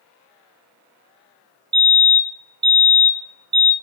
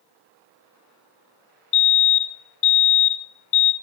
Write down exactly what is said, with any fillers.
(no speech)